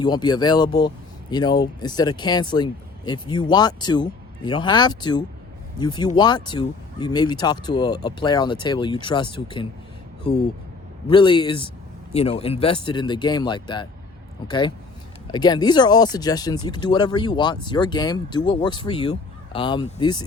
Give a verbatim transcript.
you won't be available. You know, instead of canceling, if you want to, you don't have to. You, if you want to, you maybe talk to a, a player on the table you trust who can, who really is, you know, invested in the game like that. Okay. Again, these are all suggestions. You can do whatever you want. It's your game. Do what works for you. Um, these